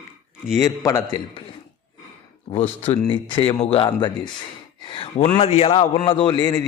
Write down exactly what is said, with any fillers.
ఏర్పడ తెలిపి వస్తు నిశ్చయముగా అందజేసి ఉన్నది ఎలా ఉన్నదో లేనిది